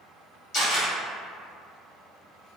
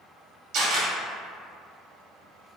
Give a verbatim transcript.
(no speech)